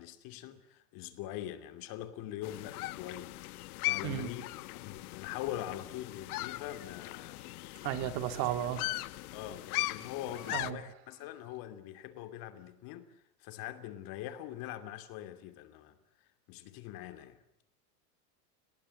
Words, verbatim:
بلاي ستيشن اسبوعيا، يعني مش هقول لك كل يوم، لا اسبوعيا. فلما دي نحول على طول للفيفا حاجه هتبقى صعبه. اه لكن هو واحد مثلا هو اللي بيحب هو بيلعب الاثنين، فساعات بنريحه ونلعب معاه شويه فيفا، انما مش بتيجي معانا يعني.